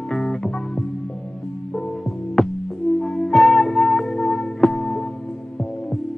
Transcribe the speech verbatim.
(no speech)